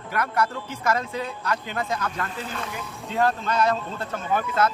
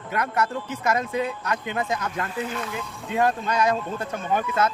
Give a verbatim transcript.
ग्राम कातरो किस कारण से आज फेमस है आप जानते ही होंगे। जी हाँ, तो मैं आया हूँ बहुत अच्छा माहौल के साथ।